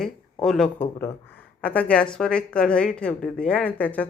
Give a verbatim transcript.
ओलं खोबरं. आता गॅसवर एक कढई ठेवलेली आहे आणि त्याच्यात